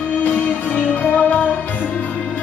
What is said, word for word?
(no speech)